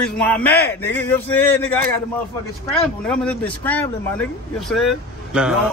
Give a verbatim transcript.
reason why I'm mad, nigga. You know what I'm saying? Nigga, I got the motherfucking scramble, nigga. I'm in this bitch scrambling, my nigga. You know what I'm saying? Nah. You know,